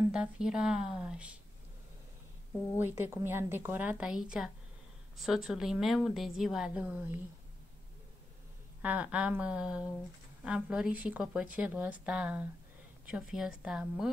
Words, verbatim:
Firaș. Uite cum i-am decorat aici soțului meu de ziua lui. A, am, am florit și copocelul ăsta. Ce-o fi ăsta? Mă